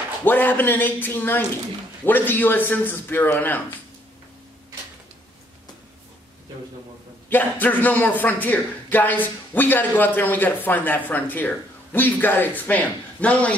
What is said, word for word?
What happened in eighteen ninety? What did the U S Census Bureau announce? There was no more frontier. Yeah, there's no more frontier. Guys, we got to go out there and we got to find that frontier. We've got to expand. Not only